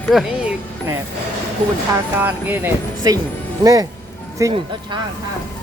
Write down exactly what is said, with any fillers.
นี่เนี่ยผู้บัญชาการนี่เนี่ยสิงห์นี่สิงห์แล้วช้างช้าง